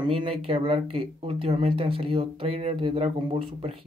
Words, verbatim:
También hay que hablar que últimamente han salido trailers de Dragon Ball Super